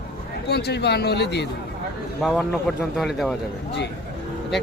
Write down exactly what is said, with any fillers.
পঞ্চাশ বাহান্ন হলে দিয়ে দেবো। বাউান্ন পর্যন্ত হলে দেওয়া যাবে। জি।